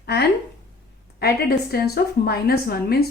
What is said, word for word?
and at a distance of minus one, means